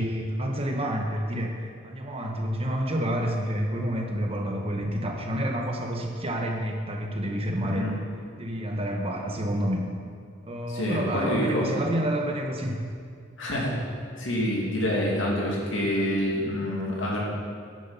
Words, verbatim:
alza le mani per dire andiamo avanti, continuiamo a giocare, sempre in quel momento viene valutata quell'entità, cioè non era una cosa così chiara e netta che tu devi fermare, devi andare al bar, secondo me. Uh, sì, però dai, io... alla fine è andata bene così. Sì, direi, tanto perché mh, alla